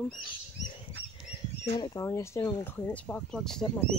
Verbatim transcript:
We had it gone yesterday on the clean spark plug, so that might be